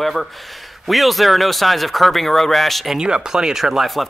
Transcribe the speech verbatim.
However, wheels, there are no signs of curbing or road rash, and you have plenty of tread life left.